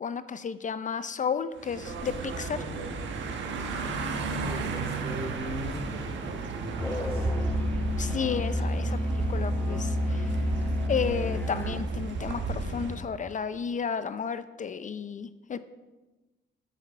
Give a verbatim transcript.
una que se llama Soul, que es de Pixar. Sí, esa, esa película pues eh, también tiene temas profundos sobre la vida, la muerte y el